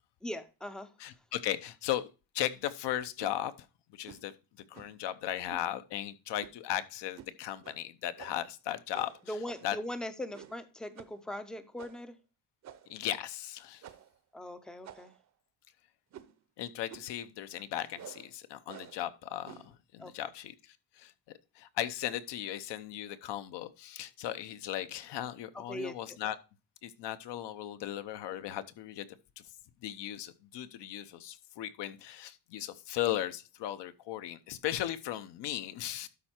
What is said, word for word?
Yeah. Uh-huh. Okay, so check the first job, which is the the current job that I have, and try to access the company that has that job. The one the That one that's in the front, technical project coordinator? yes, Oh, okay, okay. and try to see if there's any vacancies uh, on the job uh, in the job Okay. sheet. Uh, I send it to you. I send you the combo. So he's like, "Huh, your Okay, audio was yeah. not is natural or will deliver. However, it had to be rejected to f- the use of, due to the use of frequent use of fillers throughout the recording, especially from me."